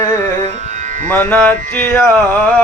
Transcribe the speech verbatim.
मनाची